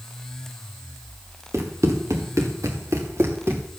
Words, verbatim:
(no speech)